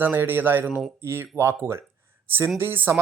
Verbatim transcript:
നേടിയതായിരുന്നു ഈ വാക്കുകൾ. സിന്ധി സമ